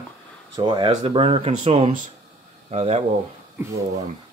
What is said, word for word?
So as the burner consumes, uh, that will will um,